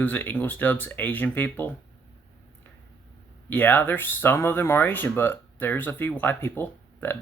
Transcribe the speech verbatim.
Who's it? English dubs Asian people. Yeah, there's some of them are Asian, but there's a few white people